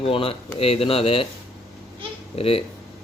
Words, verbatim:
പോണ എഴുതണം. അതേ ഒരു